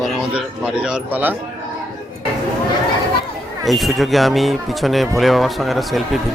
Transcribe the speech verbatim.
আমাদের বাড়ি যাওয়ার পালা। এই সুযোগে আমি পিছনে ভোলে বাবার সঙ্গে একটা সেলফি